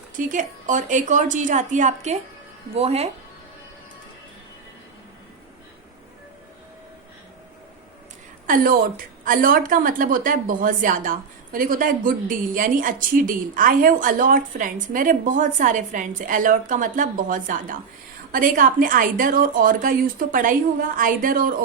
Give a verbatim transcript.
ठीक है। और एक और चीज आती है आपके, वो है अलॉट। अलॉट का मतलब होता है बहुत ज्यादा, और एक होता है गुड डील यानी अच्छी deal. I have a lot friends, मेरे बहुत सारे फ्रेंड्स है। अलॉट का मतलब बहुत ज्यादा। और एक आपने आइदर और और का यूज तो पढ़ा ही होगा, आइदर और